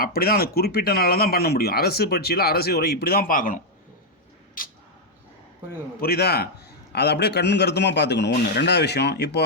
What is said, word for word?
அப்படி தான் அந்த குறிப்பிட்ட நாளில் தான் பண்ண முடியும். அரசு பரீட்சையில் அரசு உரை இப்படி தான் பார்க்கணும். புரியுதா? அதை அப்படியே கண்ணு கருத்துமாக பார்த்துக்கணும். ஒன்று. ரெண்டாவது விஷயம், இப்போ